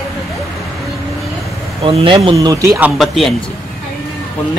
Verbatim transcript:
ഒന്ന് മുന്നൂറ്റി അമ്പത്തി അഞ്ച് ഒന്ന്